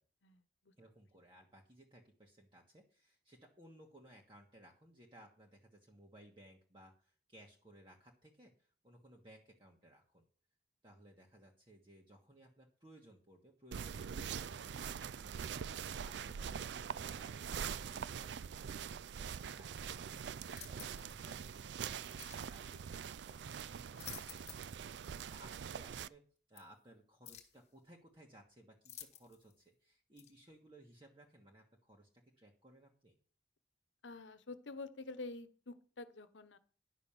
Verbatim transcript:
হ্যাঁ, বুঝতে এরকম করে। পেরেছি। আর বাকি যে ত্রিশ পার্সেন্ট আছে সেটা অন্য কোনো অ্যাকাউন্টে রাখুন যেটা আপনার দেখা যাচ্ছে মোবাইল ব্যাংক বা ক্যাশ করে রাখার থেকে অন্য কোনো ব্যাংক অ্যাকাউন্টে রাখুন। তাহলে দেখা যাচ্ছে যে যখনই আপনার প্রয়োজন পড়বে, প্রয়োজন পড়লে তখন আপনি সেখান থেকে টাকাটা তুলে নিতে পারবেন। আচ্ছা আসলে আসলে আ আপনার খরচটা কোথায়, কোথায় যাচ্ছে বা কিসে খরচ হচ্ছে এই বিষয়গুলোর হিসাব রাখেন? মানে আপনার খরচটাকে ট্র্যাক করেন আপনি? আ সত্যি বলতে গেলে এই টুকটাক যখন